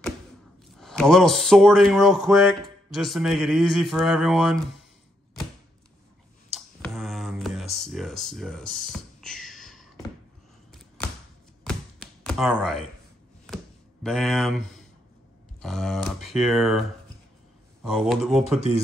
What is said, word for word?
A little sorting real quick, just to make it easy for everyone. Um, yes, yes, yes. All right. Bam. Uh, up here. Oh, we'll, we'll put these